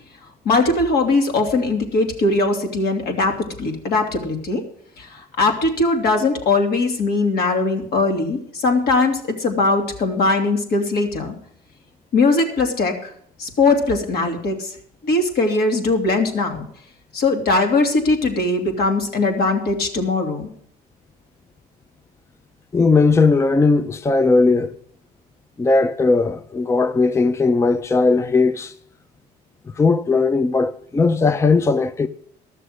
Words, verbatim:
Multiple hobbies often indicate curiosity and adaptability. Aptitude doesn't always mean narrowing early. Sometimes it's about combining skills later. Music plus tech, sports plus analytics, these careers do blend now. So diversity today becomes an advantage tomorrow. You mentioned learning style earlier. That uh, got me thinking. My child hates rote learning but loves the hands on activity.